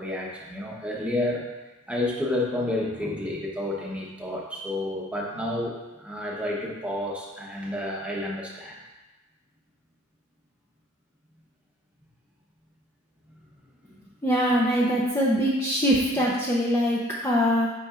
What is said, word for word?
reaction. You know, earlier I used to respond very quickly without any thought. So, but now I try to pause and uh, I'll understand. Yeah, like that's a big shift actually. Like, uh,